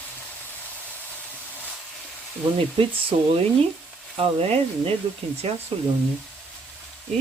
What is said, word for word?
Вони підсолені, але не до кінця солені.